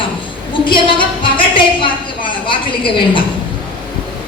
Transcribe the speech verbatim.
முக்கியமாக பகட்டை பார்த்து வாக்களிக்க வேண்டாம்.